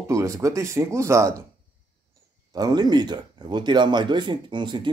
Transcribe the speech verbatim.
Altura cinquenta e cinco usado. Tá no limite, ó. Eu vou tirar mais dois, um centímetro.